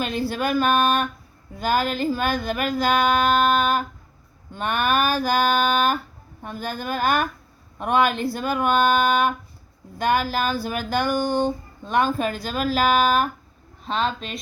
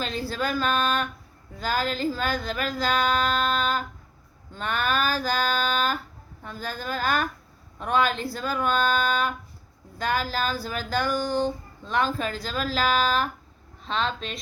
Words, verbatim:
alif zabar ma, zal alif ma zabar za, ma za, hamza zabar a, ra alif zabar ra, dal lam zabar dal, lam khair zabar la, ha pesh